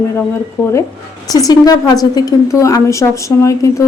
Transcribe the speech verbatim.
রঙের করে। চিচিঙ্গা ভাজাতে কিন্তু আমি সব সময় কিন্তু